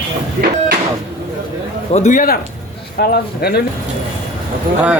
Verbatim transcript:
ও দুই হাজার হ্যাঁ